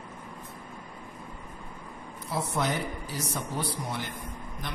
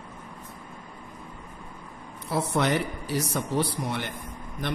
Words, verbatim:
of fire is suppose small f.